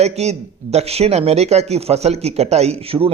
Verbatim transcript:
है कि दक्षिण अमेरिका की फसल की कटाई शुरू